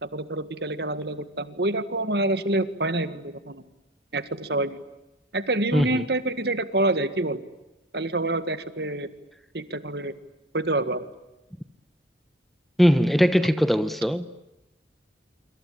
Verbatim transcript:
তারপরে ধরো বিকালে খেলাধুলা করতাম, ওই রকম আর আসলে হয় নাই বন্ধু কখনো একসাথে সবাই মিলে। একটা হুম রিউনিয়ন হুম। টাইপের কিছু একটা করা যায়, কি বল? তাহলে সবাই হয়তো একসাথে ঠিকঠাক ভাবে হইতে পারবো। হুম হুম, এটা একটা ঠিক কথা বলছো।